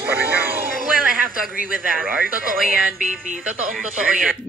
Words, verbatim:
pa rin yan. Well, I have to agree with that. Right? Totoo oh. yan, baby. Totoong totoo yan.